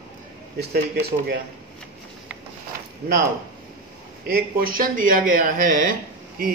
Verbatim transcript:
इस तरीके से हो गया। नाउ एक क्वेश्चन दिया गया है कि